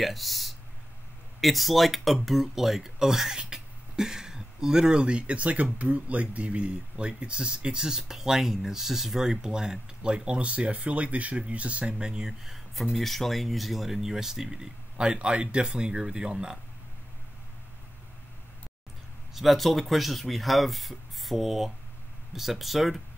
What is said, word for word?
Yes. It's like a bootleg. Like, literally, it's like a bootleg D V D. Like, it's just, it's just plain. It's just very bland. Like, honestly, I feel like they should have used the same menu from the Australian, New Zealand, and U S D V D. I, I definitely agree with you on that. So that's all the questions we have for this episode.